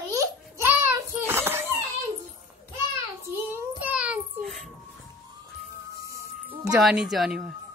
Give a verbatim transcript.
Johnny, Johnny.